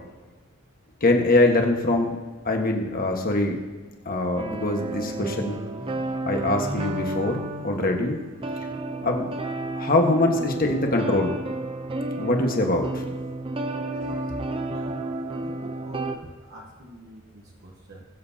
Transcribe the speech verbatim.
Can A I learn from? I mean, uh, sorry, uh, because this question I asked you before already. Um, how humans stay in the control? What do you say about? Before asking me this question,